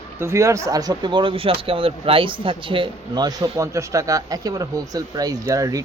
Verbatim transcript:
তো ভিউয়ার্স, আর সবচেয়ে বড় বিষয় আজকে আমাদের প্রাইস থাকছে নয়শো পঞ্চাশ টাকা, একেবারে হোলসেল প্রাইস। যারা